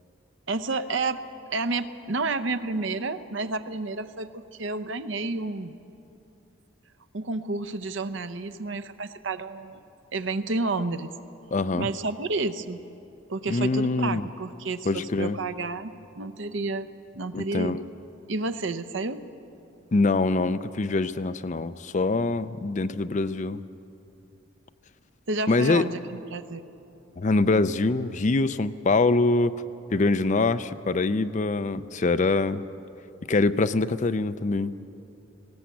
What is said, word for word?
Essa é, é a minha, não é a minha primeira, mas a primeira foi porque eu ganhei um, um concurso de jornalismo e eu fui participar de um evento em Londres. Aham. Mas só por isso, porque foi tudo pago, Hum, porque se pode fosse para eu crer. pagar, não teria, não teria Entendo. ido. E você, já saiu? Não, não, nunca fiz viagem internacional. Só dentro do Brasil. Você já Mas foi é, aonde aqui no Brasil? ah, no Brasil, Rio, São Paulo, Rio Grande do Norte, Paraíba, Ceará. E quero ir pra Santa Catarina também.